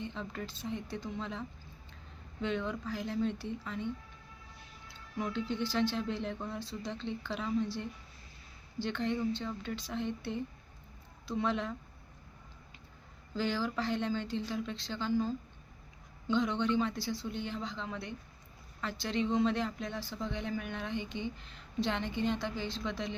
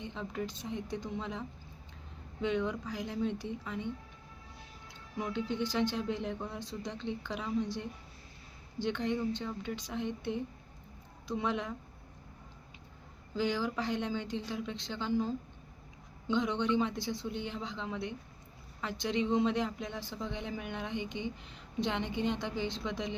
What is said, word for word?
Updates आहेत ते तुम्हाला वेळेवर पाहायला मिळतील. आणि नोटिफिकेशनच्या बेल आयकॉनवर सुद्धा क्लिक करा, म्हणजे जे काही तुमचे अपडेट्स आहेत ते तुम्हाला वेळेवर पाहायला मिळतील. तर प्रेक्षकांनो, घरोघरी मातीच्या चुली या भागामध्ये आजच्या रिव्ह्यूमध्ये आपल्याला असं बघायला मिळणार आहे की जानकीने आता वेश बदलले